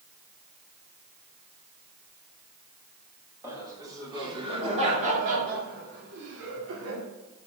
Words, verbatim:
(no speech)